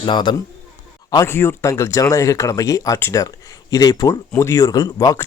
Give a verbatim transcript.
நாதன் ஆகியோர் தங்கள் ஜனநாயக கடமையை ஆற்றினர். இதேபோல் முதியோர்கள் வாக்கு